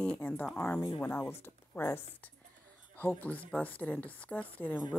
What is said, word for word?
in the Army when I was depressed, hopeless, busted, and disgusted, and really